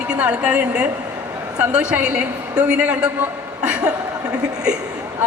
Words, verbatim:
ആൾക്കാരുണ്ട്. സന്തോഷമായില്ലേ ടൂവിനെ കണ്ടപ്പോൾ?